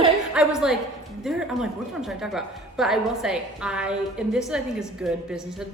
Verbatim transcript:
I was like, there. I'm like, which one should I talk about? But I will say, I and this I think is good business advice.